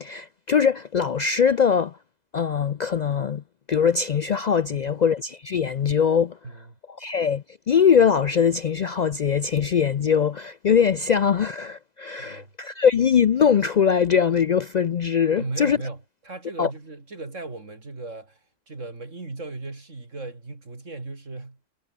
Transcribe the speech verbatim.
就是老师的，嗯，可能比如说情绪浩劫或者情绪研究，OK，英语老师的情绪浩劫、情绪研究有点像刻意弄出来这样的一个分支，就是哦，没有没有，他这个就是这个在我们这个这个英语教育界是一个已经逐渐就是